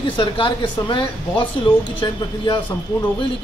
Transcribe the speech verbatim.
कि सरकार के समय बहुत से लोगों की चयन प्रक्रिया संपूर्ण हो गई, लेकिन